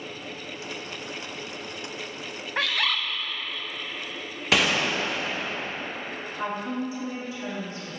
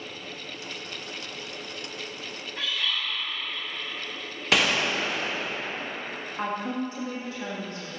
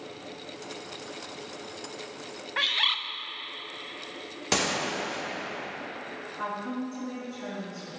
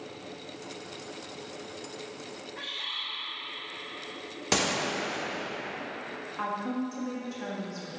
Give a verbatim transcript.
Welcome to the return